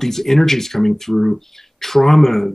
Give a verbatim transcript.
these energies coming through, trauma